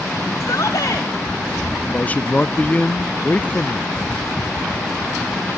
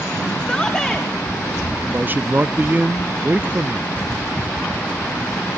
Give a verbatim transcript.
Stop it! Thou should not begin. Wait for me.